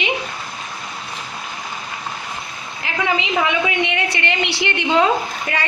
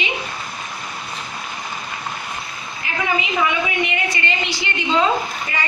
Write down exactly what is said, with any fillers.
এখন আমি ভালো করে নেড়ে চেড়ে মিশিয়ে দিব।